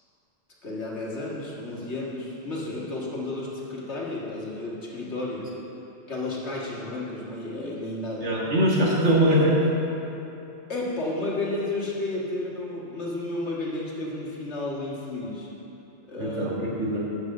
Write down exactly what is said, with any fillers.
Se calhar dez anos, onze anos, mas aqueles computadores de secretária, estás a ver, de escritório, aquelas caixas brancas, nem, nem nada. Yeah. E não chegaste a ter um Magalhães? Epá, o Magalhães eu cheguei a ter, no, mas o meu Magalhães teve um final infeliz. Então, o que é que Ah, fizeram?